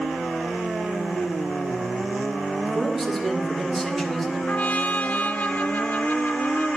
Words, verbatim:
The corpse has been for many centuries now.